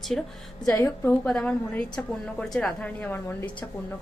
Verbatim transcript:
ছিল। যাই হোক, প্রভুপাদ আমার মনের ইচ্ছা পূর্ণ করেছে, রাধারানী আমার মনের ইচ্ছা পূর্ণ